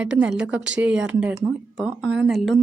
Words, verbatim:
ആയിട്ട് നെല്ലൊക്കെ കൃഷി ചെയ്യാറുണ്ടായിരുന്നു. ഇപ്പോൾ അങ്ങനെ നെല്ലൊന്നും